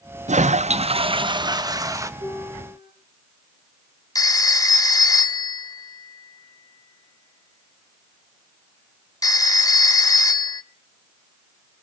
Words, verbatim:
(no speech)